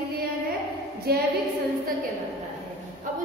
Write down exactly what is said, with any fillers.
लिया है जैविक संस्था कहलाता है। अब